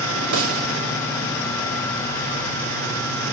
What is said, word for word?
(no speech)